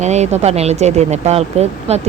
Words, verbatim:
അങ്ങനെയായിരുന്നു പണികൾ ചെയ്തിരുന്നത്. ഇപ്പോൾ ആൾക്ക്